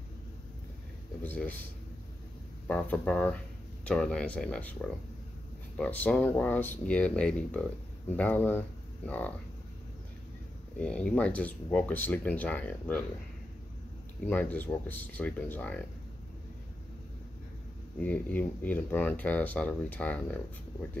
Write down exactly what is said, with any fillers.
It was just bar for bar, Tory Lanez ain't messing with him. But song-wise, yeah, maybe, but Ballin', nah. Yeah, you might just woke a sleeping giant, really. You might just woke a sleeping giant. You, you, you done broadcast out of retirement with the